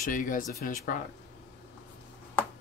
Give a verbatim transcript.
show you guys the finished product.